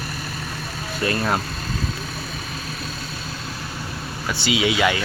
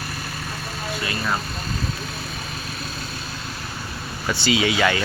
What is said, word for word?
สวยงามพัดซี่ใหญ่ๆ